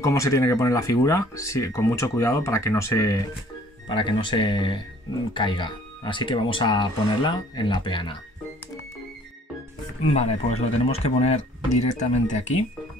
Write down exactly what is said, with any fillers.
cómo se tiene que poner la figura, sí, con mucho cuidado para que no se, para que no se caiga. Así que vamos a ponerla en la peana. Vale, pues lo tenemos que poner directamente aquí,